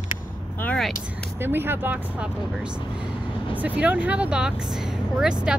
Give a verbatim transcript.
All right, then we have box popovers. So if you don't have a box or a step